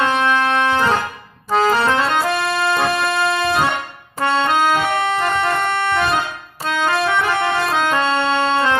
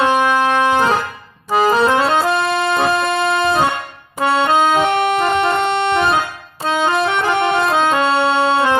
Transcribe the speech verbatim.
(no speech)